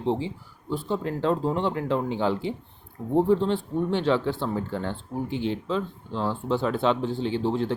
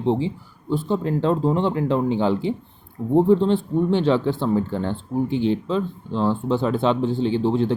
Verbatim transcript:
होगी उसका print out, दोनों का प्रिंट आउट निकाल के वो फिर तुम्हें स्कूल में जाकर सबमिट करना है। स्कूल के गेट पर सुबह साढ़े सात बजे से लेकर दो बजे तक